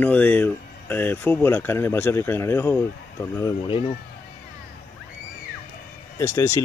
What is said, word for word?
de eh, fútbol acá en el Embalse Río Cañarejo, torneo de Moreno. Este es